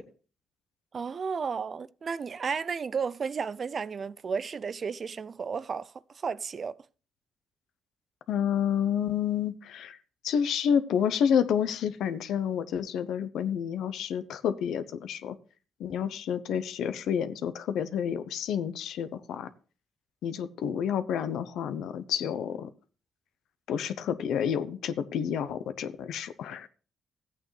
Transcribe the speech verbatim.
哦，那你哎，那你跟我分享分享你们博士的学习生活，我好好好奇哦。嗯，就是博士这个东西，反正我就觉得，如果你要是特别怎么说，你要是对学术研究特别特别有兴趣的话，你就读；要不然的话呢，就不是特别有这个必要，我只能说。